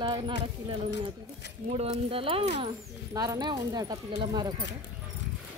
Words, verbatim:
నర కిలోలు ఉన్నది మూడు వందల నరనే ఉందట పిల్లల మరొకటి